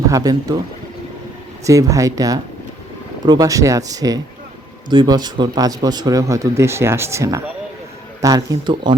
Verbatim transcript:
ভাবেন তো, যে ভাইটা প্রবাসে আছে দুই বছর পাঁচ বছরে হয়তো দেশে আসছে না, তার কিন্তু